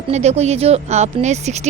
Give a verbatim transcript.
ने देखो ये जो आपने साठ